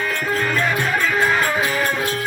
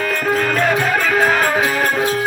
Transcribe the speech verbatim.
(no speech)